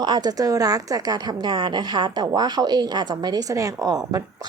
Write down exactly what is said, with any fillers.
อาจจะเจอรักจากการทำงานนะคะแต่ว่าเขาเองอาจจะไม่ได้แสดงออกมัน